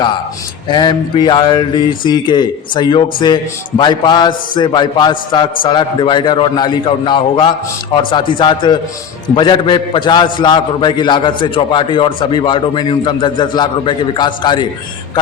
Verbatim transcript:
M P R D C के सहयोग से बाईपास से बाईपास तक सड़क, डिवाइडर और नाली का उन्नयन होगा और साथ ही साथ बजट में पचास लाख रुपए की लागत से चौपाटी और सभी वार्डों में न्यूनतम दस दस लाख रुपए के विकास कार्य